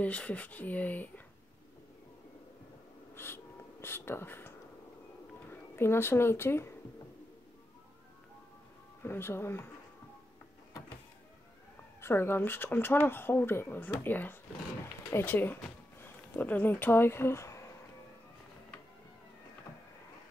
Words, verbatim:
There's fifty-eight stuff. P nine eighty-two. There's that one. Sorry guys, I'm, just, I'm trying to hold it with, yeah, A two. Got the new Tiger.